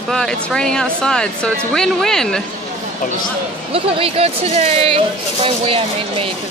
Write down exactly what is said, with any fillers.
but it's raining outside, so it's win-win. Look what we got today. By we, I mean me.